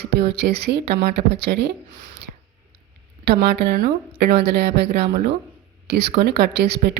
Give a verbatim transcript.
Recipe వచ్చేసి టమాటా పచ్చడి. టమాటాలను రెండు వందల యాభై గ్రాములు తీసుకొని కట్ చేసి పెట్టుకో